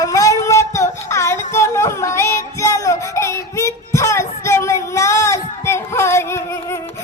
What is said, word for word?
আমার মতো আর কোনো মায়ের যেন এই বৃদ্ধাশ্রমে না আসতে হয়।